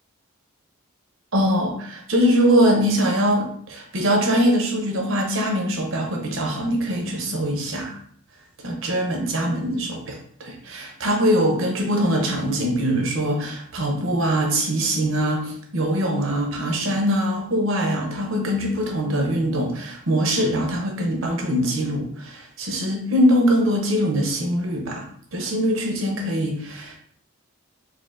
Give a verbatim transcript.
哦，就是如果你想要比较专业的数据的话，佳明手表会比较好，你可以去搜一下，叫 German 佳明的手表。对，它会有根据不同的场景，比如说跑步啊、骑行啊、游泳啊、爬山啊、户外啊，它会根据不同的运动模式，然后它会跟你帮助你记录。其实运动更多记录你的心率吧，就心率区间可以